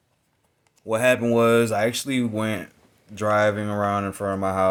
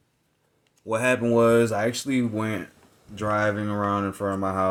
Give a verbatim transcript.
what happened was I actually went driving around in front of my house.